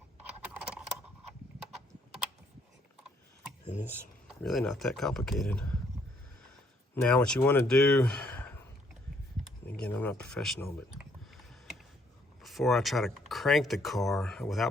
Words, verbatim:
And it's really not that complicated. Now what you want to do, again, I'm not professional, but before I try to crank the car without